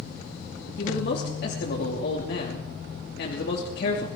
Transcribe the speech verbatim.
You are the most estimable old man, and the most careful.